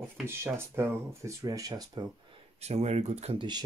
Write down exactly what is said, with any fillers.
of this chassepots, of this rear chassepots, is in very good condition.